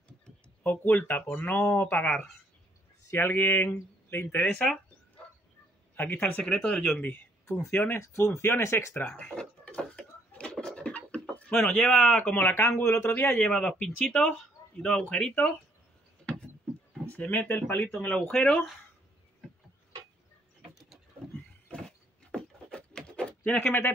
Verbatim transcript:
oculta por no pagar. Si a alguien le interesa, aquí está el secreto del Jondi. Funciones, funciones extra. Bueno, lleva, como la Kangoo el otro día, lleva dos pinchitos y dos agujeritos. Se mete el palito en el agujero. Tienes que meter